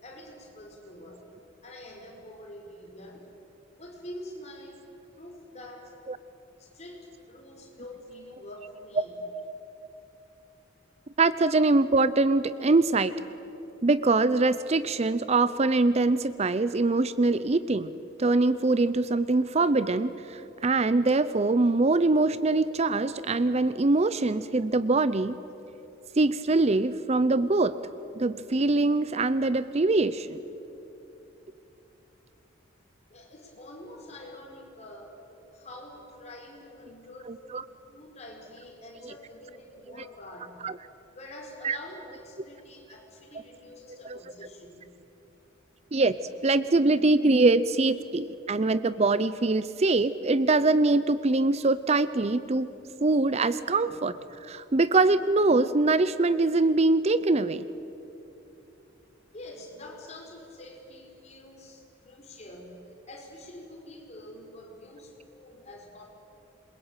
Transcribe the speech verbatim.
everything supposed to work, and I end up overeating again. What feels like proof that strict rules don't really work for me. That's such an important insight because restrictions often intensifies emotional eating, turning food into something forbidden and therefore more emotionally charged. And when emotions hit the body, seeks relief from the both the feelings and the deprivation. Yeah, it's almost ironic uh, how trying to control food too tightly ends up making it more hard, whereas allowing flexibility actually reduces the obsession. Yes, flexibility creates safety, and when the body feels safe, it doesn't need to cling so tightly to food as comfort because it knows nourishment isn't being taken away. Yes, that sense of safety feels crucial, especially for people who abuse food as comfort.